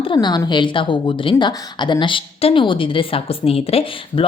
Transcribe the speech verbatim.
ನಾನು ಹೇಳ್ತಾ ಹೋಗೋದ್ರಿಂದ ಅದನ್ನಷ್ಟೇ ಓದಿದರೆ ಸಾಕು ಸ್ನೇಹಿತರೆ. ಬ್ಲಾಗ್